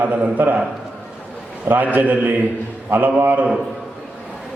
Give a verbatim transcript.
ಆದ ನಂತರ ರಾಜ್ಯದಲ್ಲಿ ಹಲವಾರು